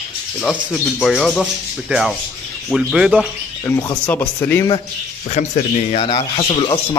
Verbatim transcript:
القص بالبياضة بتاعه، والبيضة المخصبة السليمة بخمسة جنيه، يعني على حسب القص.